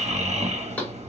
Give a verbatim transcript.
(no speech)